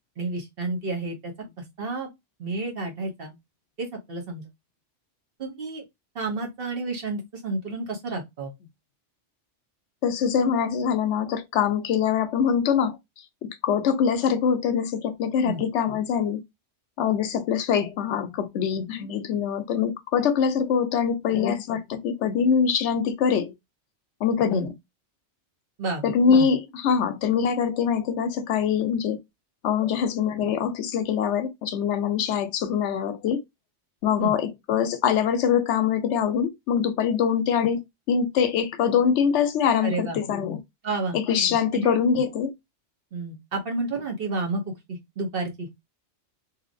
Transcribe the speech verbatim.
आणि विश्रांती आहे त्याचा कसा मेळ गाठायचा हेच आपल्याला समजत. तुम्ही कामाचं आणि विश्रांतीचं संतुलन कसं राखता हो? तसं जर म्हणायचं झालं ना, तर काम केल्यावर आपण म्हणतो ना, इतकं थकल्यासारखं होतं जसं की आपल्या हं. घरातली कामं झाली. अ, जसं आपला स्वयंपाक, कपडे, भांडी धुणं, तर मग इतकं थकल्यासारखं होतं आणि पहिले हो, असं हो. वाटतं की कधी मी विश्रांती करेल आणि कधी बरं. नाही. तर बापरे! मी हां, हां. तर मी काय करते माहिती आहे का, सकाळी म्हणजे अ, माझे हसबंड वगैरे ऑफिसला गेल्यावर, माझ्या मुलांना मी शाळेत सोडून आल्यावरती, मग अ, हं. एक अ, आल्यावर सगळं काम वगैरे आवरून मग दुपारी दोन ते अडीच तीन ते एक दोन तीन तास मी आराम अरे वाह! करते चांगला. वाह, वाह! एक विश्रांती म्हणजे करून घेते. हं, आपण म्हणतो ना ती वामकुक्षी दुपारची.